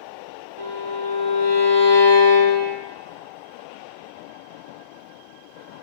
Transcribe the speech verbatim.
(no speech)